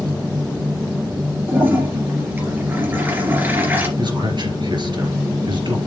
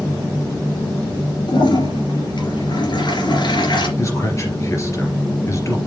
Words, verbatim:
His scratched history is doomed.